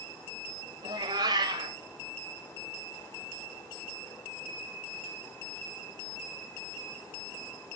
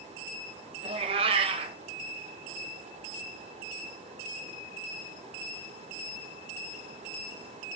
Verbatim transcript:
(no speech)